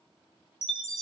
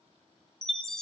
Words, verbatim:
(no speech)